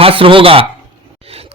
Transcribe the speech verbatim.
हस्र होगा।